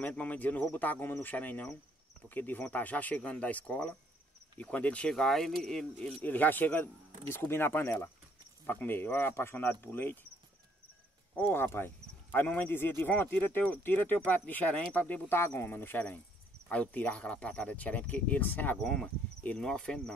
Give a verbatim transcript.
Mamãe dizia, eu não vou botar a goma no Xerém não, porque eles vão estar já chegando da escola. E quando ele chegar, ele, ele, ele, ele já chega descobrindo a panela para comer. Eu era apaixonado por leite. Ô, oh, rapaz. Aí mamãe dizia, Divon, tira teu, tira teu prato de Xerém para poder botar a goma no Xerém. Aí eu tirava aquela pratada de Xerém, porque ele sem a goma, ele não ofende não.